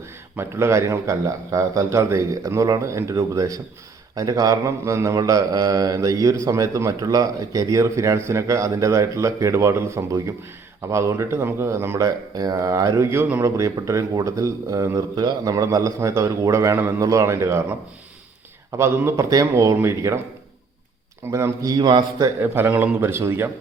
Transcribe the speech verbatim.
മറ്റുള്ള കാര്യങ്ങൾക്കല്ല, തൽക്കാലത്തേക്ക് എന്നുള്ളതാണ് എൻ്റെ ഒരു ഉപദേശം. അതിൻ്റെ കാരണം നമ്മളുടെ എന്താ ഈ ഒരു സമയത്ത് മറ്റുള്ള കരിയർ ഫിനാൻസിനൊക്കെ അതിൻ്റേതായിട്ടുള്ള കേടുപാടുകൾ സംഭവിക്കും. അപ്പോൾ അതുകൊണ്ടിട്ട് നമുക്ക് നമ്മുടെ ആരോഗ്യവും നമ്മുടെ പ്രിയപ്പെട്ടവരെയും കൂട്ടത്തിൽ നിർത്തുക, നമ്മുടെ നല്ല സമയത്ത് അവർ കൂടെ വേണം എന്നുള്ളതാണ് അതിൻ്റെ കാരണം. അപ്പോൾ അതൊന്ന് പ്രത്യേകം ഓർമ്മയിരിക്കണം. അപ്പോൾ നമുക്ക് ഈ മാസത്തെ ഫലങ്ങളൊന്ന് പരിശോധിക്കാം.